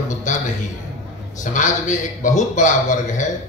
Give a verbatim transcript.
मुद्दा नहीं है। समाज में एक बहुत बड़ा वर्ग है